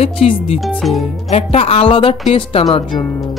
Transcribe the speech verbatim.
Cheese দিচ্ছে একটা আলাদা টেস্ট আনার জন্য।